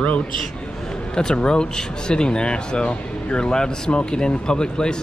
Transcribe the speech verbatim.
Roach. That's a roach sitting there, so you're allowed to smoke it in public places.